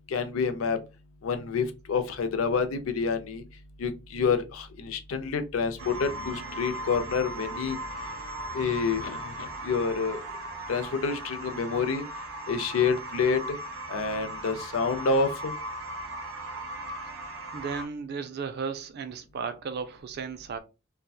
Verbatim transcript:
can be a map. One whiff of Hyderabadi biryani, you you are instantly transported to street corner. Many uh, your uh, transported street memory, a shared plate, and the sound of Then there's the hush and sparkle of Hussein Sa.